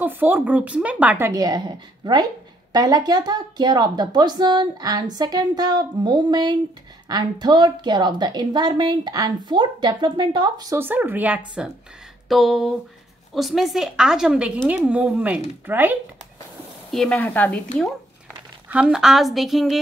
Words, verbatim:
को four groups में बांटा गया है, राइट। पहला क्या था, care of the person, and second था movement, and third care of the environment, and fourth development of social reaction. तो उसमें से आज हम देखेंगे मूवमेंट, राइट। ये मैं हटा देती हूँ। हम आज देखेंगे